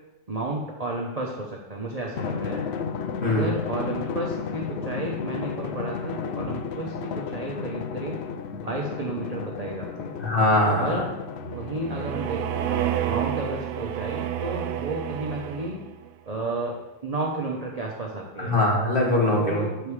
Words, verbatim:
Mount Olympus हो सकता है, मुझे ऐसा लगता है। उधर हुँ। ओलंपस की ऊँचाई मैंने कब पढ़ा था, ओलंपस की ऊँचाई करीब-करीब बाईस किलोमीटर बताई जाती है। और हाँ। वहीं अगर हम देखें माउंट एवरेस्ट की ऊँचाई तो वो कहीं न कहीं अ, नौ किलोमीटर के आस-पास आती है। हाँ, लगभग नौ तो किलो। उम